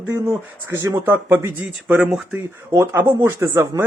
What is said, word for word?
людину, скажімо так, побідіть, перемогти, от, або можете завмерти.